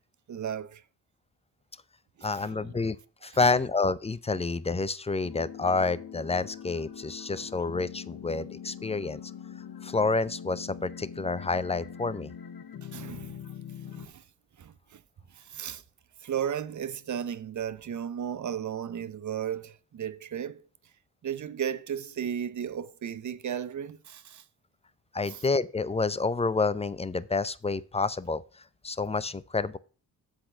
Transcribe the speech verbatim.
Loved. Uh, I'm a big fan of Italy. The history, that art, the landscapes is just so rich with experience. Florence was a particular highlight for me. Florence is stunning. The Duomo alone is worth the trip. Did you get to see the Uffizi Gallery? I did. It was overwhelming in the best way possible. So much incredible